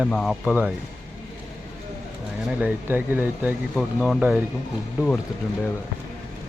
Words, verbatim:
നാൽപ്പതായി. അങ്ങനെ ലേറ്റാക്കി ലേറ്റാക്കി കൊടുക്കുന്നതുകൊണ്ടായിരിക്കും ഫുഡ് കൊടുത്തിട്ടുണ്ട്.